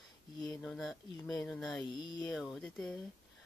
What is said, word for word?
家のな夢のない家を出て